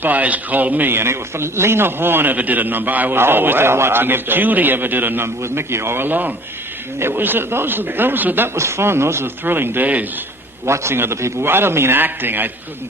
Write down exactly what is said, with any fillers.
Spies called me, and it, if Lena Horne ever did a number, I was oh, always well, there watching. If Judy that. ever did a number with Mickey or alone, it was uh, those. Those were that was fun. Those were thrilling days. Watching other people. I don't mean acting. I couldn't